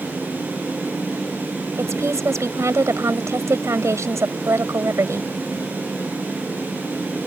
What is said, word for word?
Its peace must be planted upon the tested foundations of political liberty.